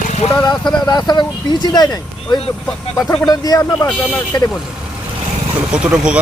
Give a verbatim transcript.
ওটা রাস্তাটা রাস্তাটা পিচই দেয় নাই, ওই পাথর কোটা দিয়ে আমরা বাস আমরা কেটে পড়ছি। কতটা ভোগ